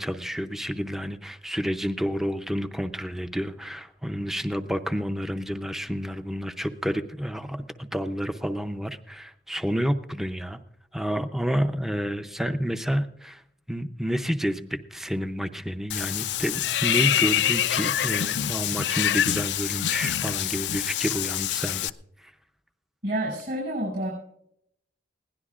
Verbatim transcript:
çalışıyor bir şekilde, hani sürecin doğru olduğunu kontrol ediyor. Onun dışında bakım onarımcılar, şunlar bunlar, çok garip e, dalları falan var. Sonu yok bunun ya. Aa, ama e, sen mesela n- nesi cezbetti senin makinenin? Yani de, neyi gördün ki e, "Aa, makine de güzel bölünmüş" falan gibi bir fikir uyandı sende. Ya şöyle oldu.